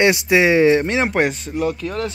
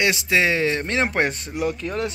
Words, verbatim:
Este, miren pues, lo que yo les